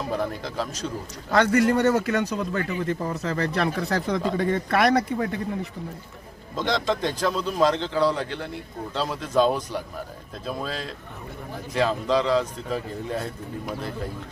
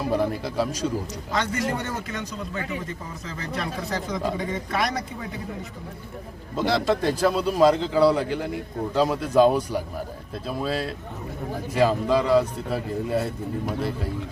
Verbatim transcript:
बनाने का काम शुरू हो चुका है। आज दिल्लीमध्ये वकिलांसोबत बैठक होती, पवार साहेब आहेत, जानकर साहेब सुद्धा तिकडे गेले, काय नक्की बैठकीत निष्पन्न झालं? बघा आता त्याच्यामधून मार्ग काढावा लागेल आणि कोर्टामध्ये जावंच लागणार आहे। त्याच्यामुळे जे आमदार आज तिथं गेलेले आहेत दिल्लीमध्ये, काही